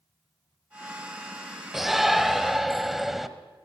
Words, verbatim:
(no speech)